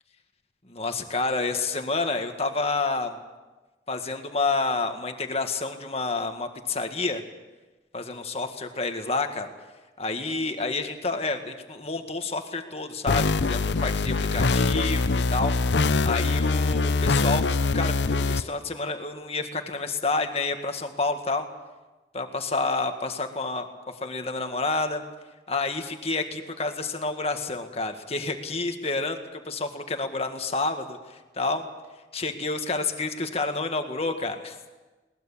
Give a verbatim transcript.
Nossa, cara, essa semana eu tava fazendo uma, uma integração de uma, uma pizzaria, fazendo um software para eles lá, cara. Aí, aí a gente, tá, é, a gente montou o software todo, sabe? Fizemos parte de aplicativo e tal. Aí o pessoal, cara, esse final de semana eu não ia ficar aqui na minha cidade, né? Ia pra São Paulo e tal, pra passar, passar com a, com a família da minha namorada. Aí fiquei aqui por causa dessa inauguração, cara. Fiquei aqui esperando, porque o pessoal falou que ia inaugurar no sábado e tal. Cheguei, os caras acreditam que os caras não inaugurou, cara.